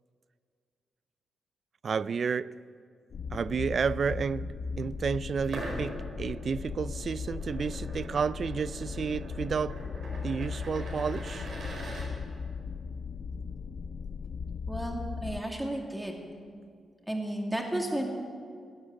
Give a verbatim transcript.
Have you have you ever in, intentionally picked a difficult season to visit a country just to see it without the usual polish? Well, I actually did. I mean, that was when